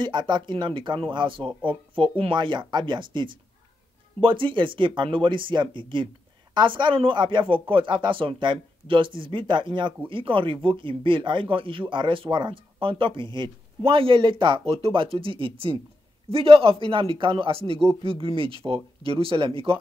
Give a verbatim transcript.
attack Nnamdi Kanu house for, um, for Umuahia, Abia State. But he escaped and nobody see him again. As Kanu no appear for court after some time, Justice Binta Nyako he can revoke him bail and he can issue arrest warrant on top him head. One year later, October twenty eighteen, video of Nnamdi Kanu as he go pilgrimage for Jerusalem he can